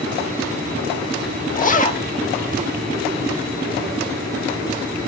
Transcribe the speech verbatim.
(no speech)